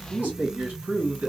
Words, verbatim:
These figures prove that